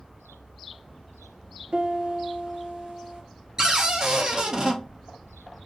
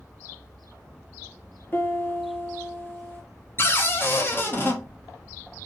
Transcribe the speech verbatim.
(no speech)